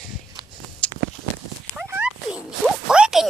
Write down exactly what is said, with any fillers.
มันหากินทุกคนกิน